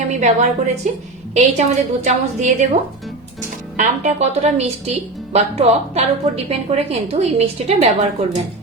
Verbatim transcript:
আমি ব্যবহার করেছি। এই চামচে দু চামচ দিয়ে দেব। আমটা কতটা মিষ্টি বা টক তার উপর ডিপেন্ড করে কিন্তু এই মিষ্টিটা ব্যবহার করবেন।